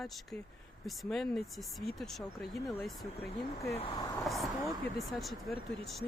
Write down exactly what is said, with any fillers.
перекладачки, письменниці, світоча України Лесі Українки, сто п'ятдесят четверту річницю